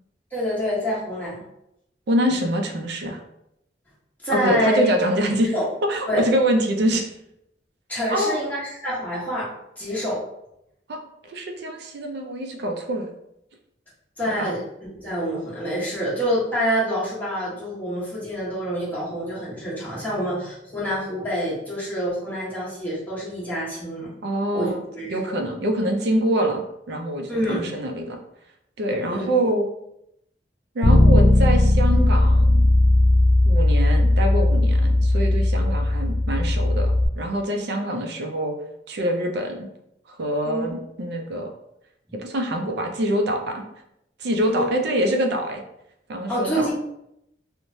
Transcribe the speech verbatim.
对对对，在湖南，湖南什么城市啊？哦，不对，它就在叫张家界。我这个对，问题真是。城市应哦，该是在怀化吉首，啊，不是江西的吗？我一直搞错了。在在我们湖南没事，就大家老是把就我们附近的都容易搞混，就很正常。像我们湖南、湖北，就是湖南、江西也都是一家亲嘛，我觉得哦，有可能，有可能经过了，然后我就当是嗯那里了。对，然嗯，后，然后我在香港五年，待过五年，所以对香港还蛮熟的。然后在香港的时候去了日本和嗯那个也不算韩国吧，济州岛吧。济州岛，嗯，哎，对，也是个岛，哎，刚刚哦，最近说岛。